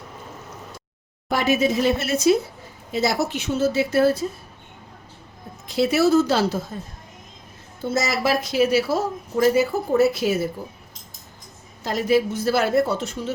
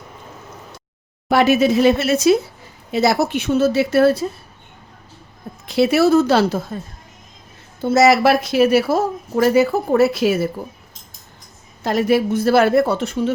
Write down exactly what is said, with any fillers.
বাটিতে ঢেলে ফেলেছি। এ দেখো কি সুন্দর দেখতে হয়েছে, খেতেও দুর্দান্ত হয়। তোমরা একবার খেয়ে দেখো, করে দেখো, করে খেয়ে দেখো, তাহলে দেখ বুঝতে পারবে কত সুন্দর